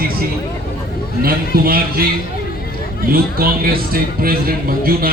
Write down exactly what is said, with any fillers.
Nand Kumar ji, youth Congress state president Manju